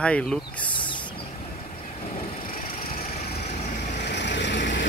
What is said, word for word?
Hilux.